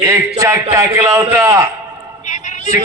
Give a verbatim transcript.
एक चाक टाकला होता.